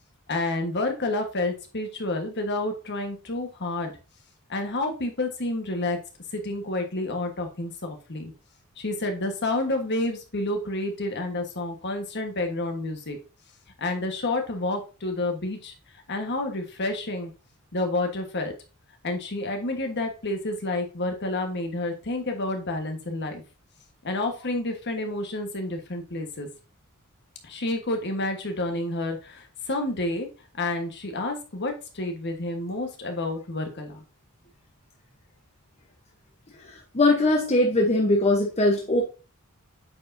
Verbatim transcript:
And Varkala felt spiritual without trying too hard, and how people seemed relaxed, sitting quietly or talking softly. She said the sound of waves below created and a song constant background music, and the short walk to the beach and how refreshing the water felt. And she admitted that places like Varkala made her think about balance in life and offering different emotions in different places. She could imagine returning her someday, and she asked what stayed with him most about Varkala. Varkala stayed with him because it felt